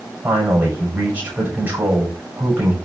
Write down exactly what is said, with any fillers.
Finally he reached for the control, hoping